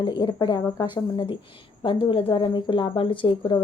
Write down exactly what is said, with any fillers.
ఏర్పడే అవకాశం ఉన్నది. బంధువుల ద్వారా మీకు లాభాలు చేకూరవచ్చు.